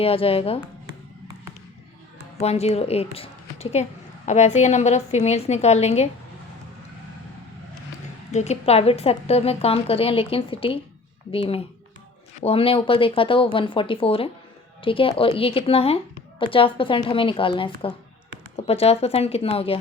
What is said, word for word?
आ जाएगा one zero eight. ठीक है, अब ऐसे ये नंबर ऑफ़ फीमेल्स निकाल लेंगे जो कि प्राइवेट सेक्टर में काम कर रहे हैं लेकिन सिटी बी में। वो हमने ऊपर देखा था वो वन फोर्टी फोर है। ठीक है, और ये कितना है, पचास परसेंट हमें निकालना है इसका। तो पचास परसेंट कितना हो गया,